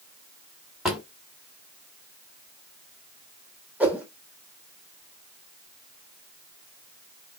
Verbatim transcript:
(no speech)